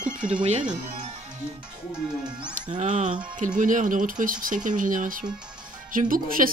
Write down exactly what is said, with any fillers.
couple de moyenne. Ah, quel bonheur de retrouver sur cinquième génération. J'aime beaucoup